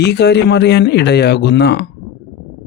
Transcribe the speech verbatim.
ഈ കാര്യം അറിയാൻ ഇടയാകുന്ന